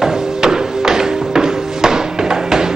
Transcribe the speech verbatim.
(no speech)